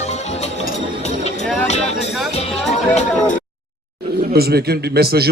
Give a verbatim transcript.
Özbek'in bir mesajı